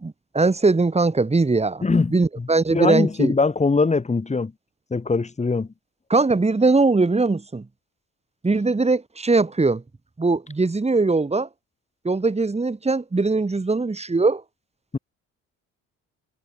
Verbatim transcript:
En sevdiğim kanka bir ya. Bilmiyorum. Bence bir en Hangisi? Ben konularını hep unutuyorum. Hep karıştırıyorum. Kanka birde ne oluyor biliyor musun? Birde direkt şey yapıyor. Bu geziniyor yolda. Yolda gezinirken birinin cüzdanı düşüyor.